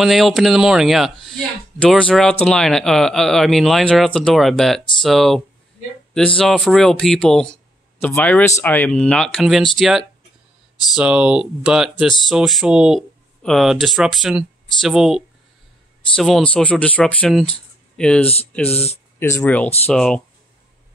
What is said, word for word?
When they open in the morning, yeah. Yeah. Doors are out the line. Uh, I mean, lines are out the door, I bet. So, yep. This is all for real, people. The virus, I am not convinced yet. So, but this social uh, disruption, civil, civil and social disruption is is is real. So.